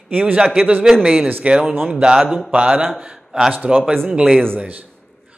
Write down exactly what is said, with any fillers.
E os jaquetas vermelhas, que eram o nome dado para as tropas inglesas.